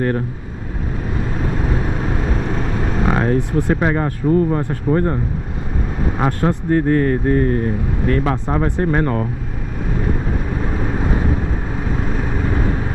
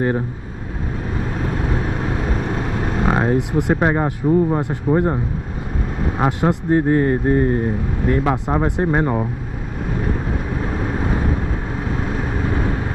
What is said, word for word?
Aí se você pegar chuva, essas coisas, a chance de, de, de, de embaçar vai ser menor.